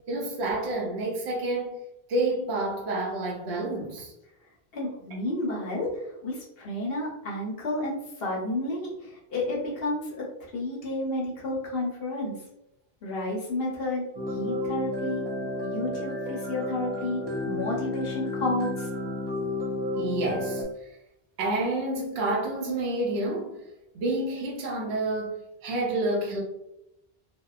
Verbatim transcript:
you know, flatten. Next second, they popped back like balloons. And meanwhile, we sprain our ankle and suddenly it, it becomes a three day medical conference. Rice method, heat therapy, YouTube physiotherapy, motivation calls. Yes. And cartoons made, you know, big hit on the head look